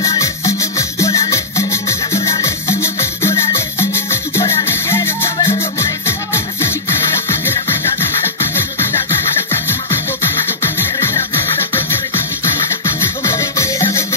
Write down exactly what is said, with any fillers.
(no speech)